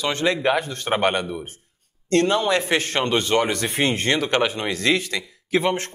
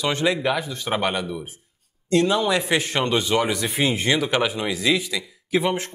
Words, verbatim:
questões legais dos trabalhadores. E não é fechando os olhos e fingindo que elas não existem que vamos